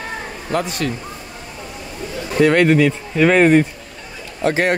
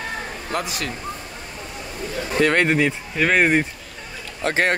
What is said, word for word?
Laat eens zien. Je weet het niet. Je weet het niet. Oké, okay, oké. Okay.